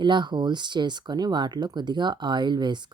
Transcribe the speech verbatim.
ఇలా హోల్స్ చేసుకొని వాటిలో కొద్దిగా ఆయిల్ వేసుకొని